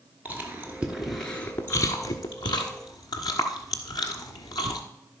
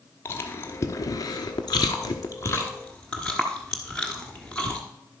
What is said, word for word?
(no speech)